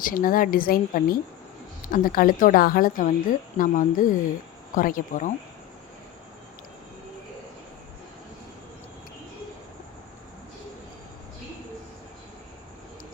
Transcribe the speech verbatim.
சின்னதாக டிசைன் பண்ணி அந்த கழுத்தோட அகலத்தை வந்து நம்ம வந்து குறைக்க போகிறோம்.